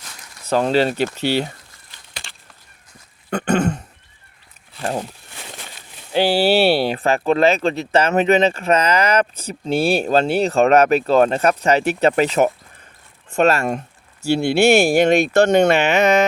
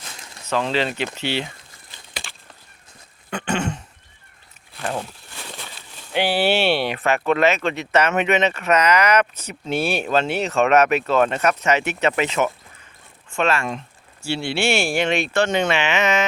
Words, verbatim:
สองเดือนเก็บทีครับผมเอ้ฝากกดไลค์กดติดตามให้ด้วยนะครับคลิปนี้วันนี้ขอลาไปก่อนนะครับชายติ๊กจะไปเฉาะฝรั่งกินอีกนี่ยังเหลืออีกต้นหนึ่งนะ